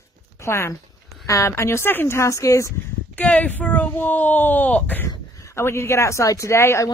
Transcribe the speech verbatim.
plan. Um, and your second task is go for a walk. I want you to get outside today. I want